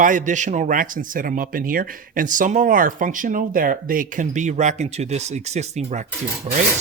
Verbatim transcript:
buy additional racks and set them up in here. And some of them are functional that they can be racked into this existing rack too, all right?